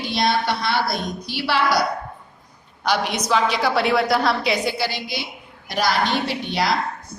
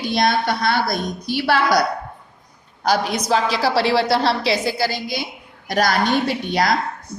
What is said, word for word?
बेटियां कहाँ गई थी बाहर। अब इस वाक्य का परिवर्तन हम कैसे करेंगे। रानी बिटिया